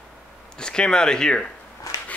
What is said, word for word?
This came out of here.